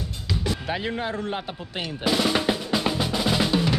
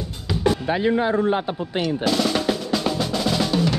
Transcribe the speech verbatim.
Dagli una rullata potente.